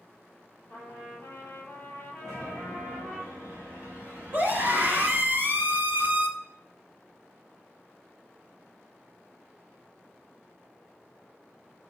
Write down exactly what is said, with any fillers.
(no speech)